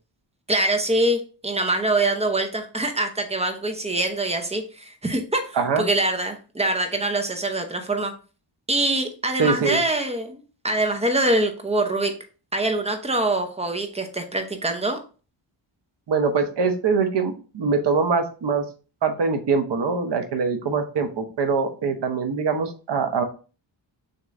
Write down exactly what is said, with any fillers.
Claro, sí, y nomás le voy dando vueltas hasta que van coincidiendo y así, porque Ajá, la verdad, la verdad que no lo sé hacer de otra forma. Y sí, además sí. de, además de lo del cubo Rubik, ¿hay algún otro hobby que estés practicando? Bueno, pues este es el que me toma más, más parte de mi tiempo, ¿no? Al que le dedico más tiempo, pero eh, también, digamos, a,